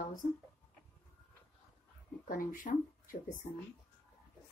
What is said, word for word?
Blouse ఒక్క నిమిషం చూపిస్తున్నాను.